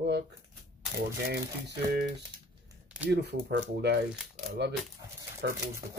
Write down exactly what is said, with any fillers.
Book, more game pieces. Beautiful purple dice. I love it. Purple's the